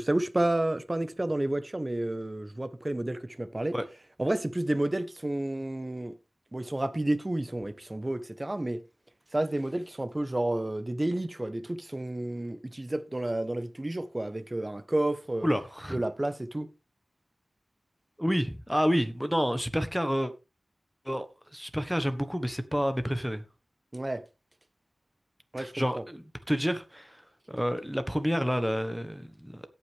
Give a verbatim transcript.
Je t'avoue, je suis pas, je suis pas un expert dans les voitures, mais euh, je vois à peu près les modèles que tu m'as parlé. Ouais. En vrai, c'est plus des modèles qui sont, bon, ils sont rapides et tout, ils sont, et puis ils sont beaux, et cetera. Mais ça reste des modèles qui sont un peu genre euh, des daily, tu vois, des trucs qui sont utilisables dans la, dans la vie de tous les jours, quoi, avec euh, un coffre, euh, Oula. de la place et tout. Oui. Ah oui. Bon, non, Supercar, euh, euh, Supercar, j'aime beaucoup, mais c'est pas mes préférés. Ouais, ouais, je Genre, comprends. euh, pour te dire, euh, la première, là, la,